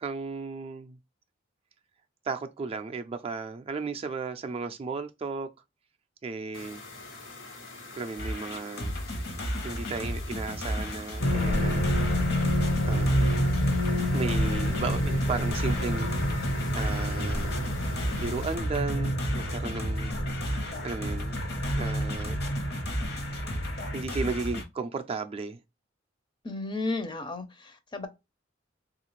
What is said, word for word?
Ang takot ko lang, eh, baka alam mo yung sa mga sa mga small talk, eh, alam mo yun, may mga hindi tayo inaasahan na ah, may ba parang simpleng, ah, biruan lang, nagkaroon ng alam mo yun, ah, hindi kayo magiging komportable. Hmm, oo. Saba